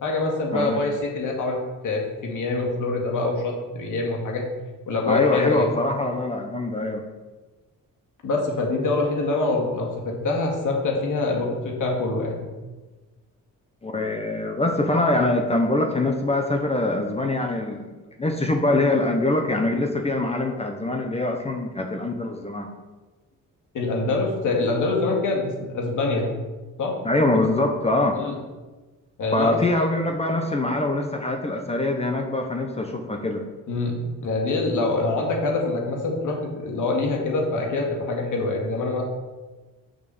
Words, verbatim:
حاجه مثلا بقى اه. باي سيتي اللي هي اتعملت في ميامي وفلوريدا بقى وشط ميامي وحاجات، ولوحات ايوه حلوه حلوه. بصراحه، لا لا جامده ايوه. بس فدي الدوله الوحيده اللي انا لو لو سافرتها هستمتع فيها الوقت بتاعها كله يعني. وبس فانا يعني كان بقول لك نفسي بقى اسافر اسبانيا يعني. نفسي اشوف بقى اللي هي بيقول لك يعني لسه فيها المعالم بتاعت زمان اللي هي اصلا كانت الاندلس زمان. الاندلس الاندلس زمان كانت اسبانيا، صح؟ ايوه ما بالظبط اه. امم. لا دي. ففيها بيقول لك بقى نفس المعالم ونفس الحاجات الاثريه دي هناك بقى، فنفسي اشوفها كده. امم يعني دي لو لو عندك هدف انك مثلا تروح اللي هو ليها كده، فاكيد هتبقى حاجه حلوه يعني. زي ما انا